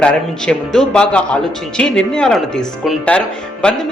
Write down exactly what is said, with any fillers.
ప్రారంభించే ముందు బాగా ఆలోచించి నిర్ణయాలను తీసుకుంటారు. బంధుమిత్రులు